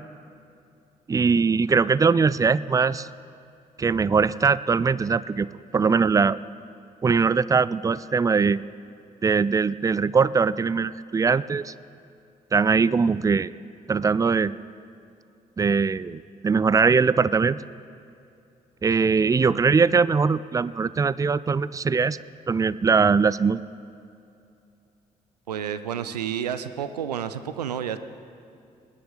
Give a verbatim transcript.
Y, y creo que es de las universidades más que mejor está actualmente, ¿sabes? Porque por, por lo menos la Uninorte estaba con todo ese tema de, de, del, del recorte, ahora tienen menos estudiantes, están ahí como que tratando de, de, de mejorar ahí el departamento. Eh, y yo creería que la mejor, la mejor alternativa actualmente sería esa, la, uni- la, la Simón. Pues bueno, sí, hace poco, bueno, hace poco no, ya